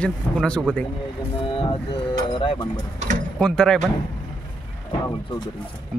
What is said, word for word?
कुणासोबत आहे? आज रायबन. बरं, कोणतं रायबन? राहुल चौधरी.